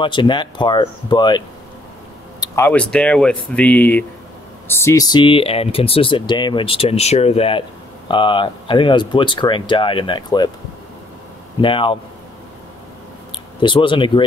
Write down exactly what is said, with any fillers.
much in that part, but I was there with the C C and consistent damage to ensure that uh, I think that was Blitzcrank died in that clip. Now, this wasn't a great